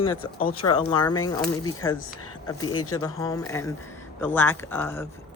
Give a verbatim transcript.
That's ultra alarming only because of the age of the home and the lack of